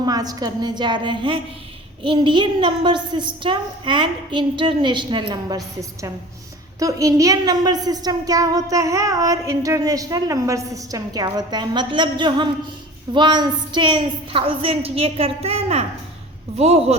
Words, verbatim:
आज करने जा रहे हैं Indian number system and international number system. तो इंडियन नंबर सिस्टम क्या होता है और इंटरनेशनल नंबर सिस्टम क्या होता है, मतलब जो हम वंस, टेंस, थाउजेंड ये करते हैं ना, वो होता